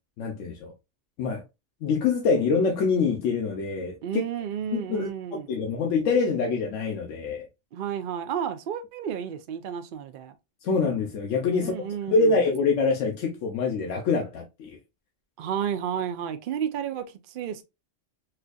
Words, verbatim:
なんて言うんでしょう。まあ、陸伝いでいろんな国に行けるので、うん結構、うんっていうか、もう本当イタリア人だけじゃないので、はいはい。ああ、そういう意味ではいいですね、インターナショナルで。そうなんですよ。逆にうんその喋れなうん。い俺からしたら結構マジで楽だったっていう。はいはいはい。いきなりイタリア語がきついです